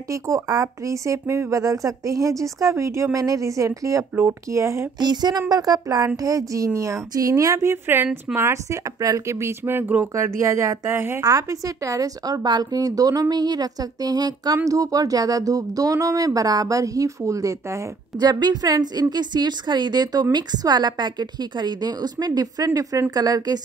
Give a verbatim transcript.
T को आप tree shape में भी बदल सकते हैं, जिसका वीडियो मैंने रिसेंटली अपलोड किया है। तीसरे नंबर का प्लांट है जीनिया। जीनिया भी फ्रेंड्स मार्च से अप्रैल के बीच में ग्रो कर दिया जाता है। आप इसे टेरेस और बालकनी दोनों में ही रख सकते हैं। कम धूप और ज्यादा धूप दोनों में बराबर ही फूल देता है। जब भी फ्रेंड्स इनके सीड्स खरीदें तो मिक्स वाला पैकेट ही खरीदें, उसमें डिफरेंट डिफरेंट कलर के